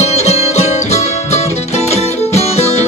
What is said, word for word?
(no speech)